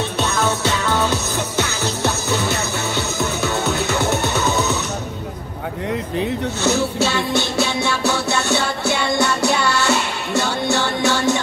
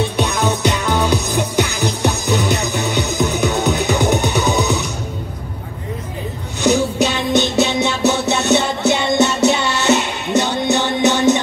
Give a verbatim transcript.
(no speech)